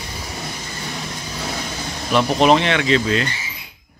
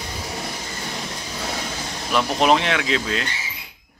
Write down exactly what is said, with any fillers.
Lampu kolongnya R G B.